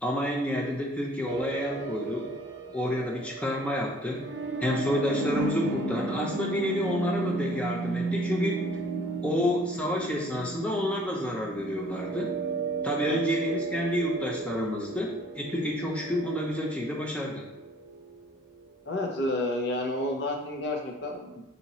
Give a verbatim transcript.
Ama en nihayetinde Türkiye olaya el koydu. Oraya da bir çıkarma yaptı. Hem soydaşlarımızı kurtardı. Aslında bir nevi onlara da de yardım etti. Çünkü o savaş esnasında onlar da zarar görüyorlardı. Tabii önceliğimiz kendi yurttaşlarımızdı. E, Türkiye çok şükür bunu da güzel bir şekilde başardı. Evet, e, yani o zaten gerçekten